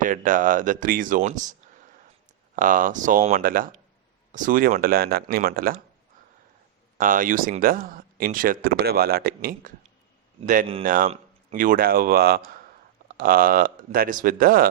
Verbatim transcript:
connected uh, the three zones, uh, Soma Mandala, Surya Mandala and Agni Mandala, uh, using the initial Tripura Bala technique. Then um, you would have, uh, uh, that is with the